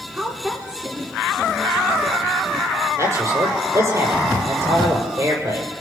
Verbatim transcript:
How fancy. That's useful. This hand, and tell me what, fair play.